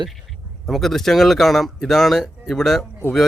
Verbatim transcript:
നമുക്ക് ദൃശ്യങ്ങളിൽ കാണാം. ഇതാണ് ഇവിടെ ഉപയോഗ